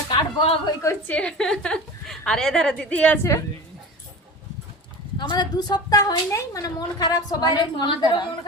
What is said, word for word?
কাটবো বই করছে আর এধারে দিদি আছে। আমাদের দু সপ্তাহ হয় নাই, মানে মন খারাপ সবাই, আমাদেরও মন